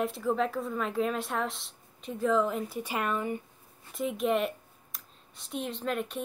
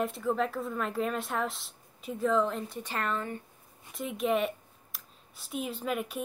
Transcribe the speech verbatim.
I have to go back over to my grandma's house to go into town to get Steve's medication.